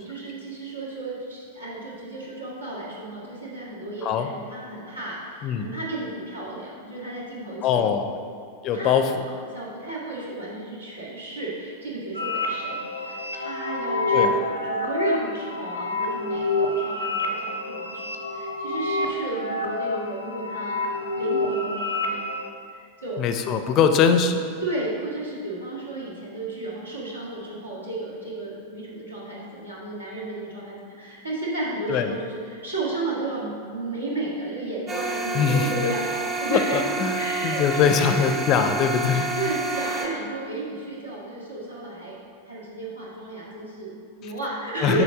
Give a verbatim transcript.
就是其实说说直呃，就直接说妆造来说哈，就现在很多演员，好。他们很怕很怕嗯。变得不漂亮，就是他在镜头前，哦，有他要好包袱。像不太会去完全去诠释这个角色本身。他要去对。就是说任何时候啊，他都是美的、漂亮的这样子一个剧情，其实失去了很多那种人物他灵魂的那一面。就没错，不够真实。对，不够真实。比方说以前的剧哈，受伤了之后，这个这个女主的状态是怎么样，那个男人的一个状态怎么样。但现在很多时候就对。是受伤了都要美美的，这个眼妆还是修修亮亮的，对。就非常地假，对不对？对，假的想说，诶，你睡觉这个受伤了还还有时间化妆呀，真是哇。